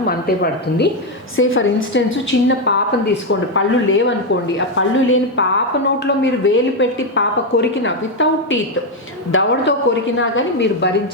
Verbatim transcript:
అంతే పడుతుంది. Say for instance చిన్న పాపను తీసుకోండి, పళ్ళు లేవనుకోండి, ఆ పళ్ళు లేని పాప నోట్లో మీరు వేలు పెట్టి పాప కొరికినా వితౌట్ టీత్ దవడతో కొరికినా కానీ మీరు భరించ